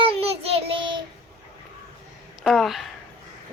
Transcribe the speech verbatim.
Anne jelly. Ah.